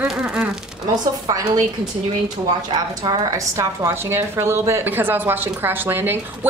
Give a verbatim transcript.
Mm-mm-mm. I'm also finally continuing to watch Avatar. I stopped watching it for a little bit because I was watching Crash Landing.